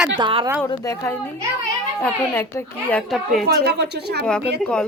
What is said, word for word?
দাঁড়া, ওরা দেখায়নি। এখন একটা কি একটা পেয়েছে, এখন কল